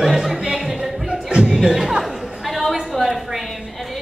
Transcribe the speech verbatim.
Especially Megan, what are you doing? I'd always go out of frame. And it